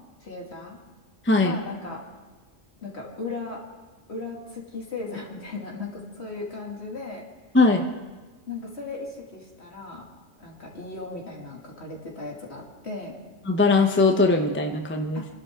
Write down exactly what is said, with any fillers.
星座はい。はなんかなんか裏裏付き星座みたいな、なんかそういう感じで、はい。なんかそれ意識したらなんかいいよみたいなの書かれてたやつがあって、バランスを取るみたいな感じです。